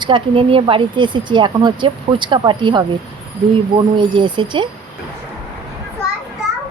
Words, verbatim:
ফুচকা কিনে নিয়ে বাড়িতে এসেছি, এখন হচ্ছে ফুচকা পার্টি হবে। দুই বোনু এই যে এসেছে।